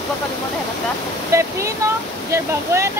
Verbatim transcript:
poco de limón de acá. Pepino, hierbabuena.